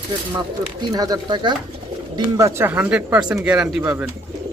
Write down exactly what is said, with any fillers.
মাত্র তিন হাজার টাকা, ডিম বাচ্চা হান্ড্রেড পার্সেন্ট গ্যারান্টি পাবেন।